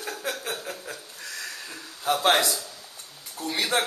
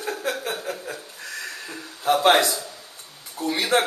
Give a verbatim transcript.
Rapaz, comida